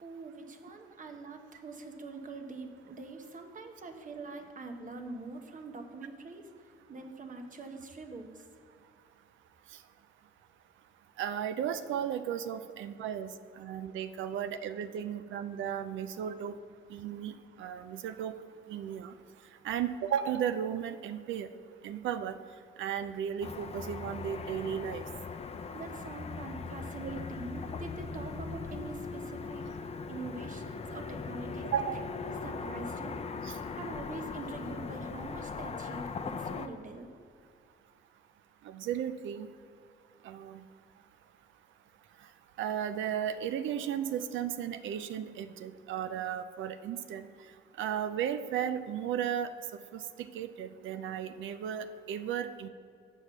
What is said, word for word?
Oh, which one? I love those historical deep dives. Sometimes I feel like I've learned more from documentaries than from actual history books. Uh, it was called Echoes of Empires, and they covered everything from the Mesopotamia, uh, Mesopotamia and to the Roman Empire, Empire, and really focusing on their daily lives. That sounds fa- fascinating. Did they talk about any specific innovations or technologies that truly surprised you? I'm always intrigued by how much they achieved with so little. Absolutely. Uh, Uh, the irrigation systems in ancient Egypt, or uh, for instance, uh, were far more uh, sophisticated than I never ever imagined.